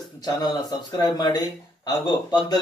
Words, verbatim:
channel ನ subscribe ಮಾಡಿ ಹಾಗೂ ಪಕ್ಕದಲ್ಲಿ